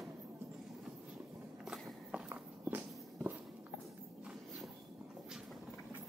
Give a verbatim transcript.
(no speech)